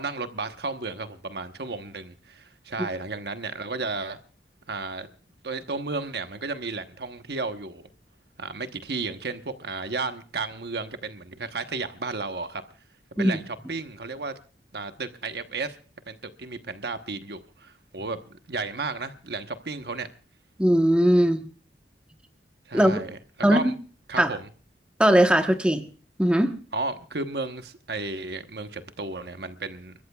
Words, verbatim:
นั่งรถบัสเข้าเมืองครับผมประมาณชั่วโมงหนึ่งใช่หลังจากนั้นเนี่ยเราก็จะอ่าตัวตัวเมืองเนี่ยมันก็จะมีแหล่งท่องเที่ยวอยู่อ่าไม่กี่ที่อย่างเช่นพวกอ่าย่านกลางเมืองจะเป็นเหมือนคล้ายๆสยามบ้านเราอะครับจะเป็นแหล่งช้อปปิ้งเขาเรียกว่าอ่าตึก ไอ เอฟ เอส จะเป็นตึกที่มีแพนด้าปีนอยู่โหแบบใหญ่มากนะแหล่งช้อปปิ้งเขาเนี่ยอืมใช่เราแล้วก็เรานั่งครับค่ะผม ต่อเลยค่ะโทุกทีอือหืออ๋อคือเมืองไอเมืองเฉิงตูเนี่ยมันเป็น